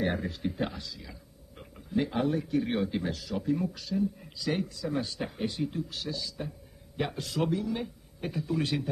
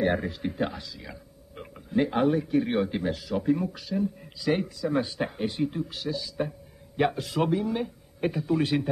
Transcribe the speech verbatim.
järjestitte asian. Me allekirjoitimme sopimuksen seitsemästä esityksestä ja sovimme, että tulisin